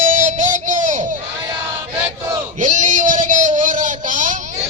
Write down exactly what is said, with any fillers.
ಎಲ್ಲಿವರೆಗೆ ಹೋರಾಟ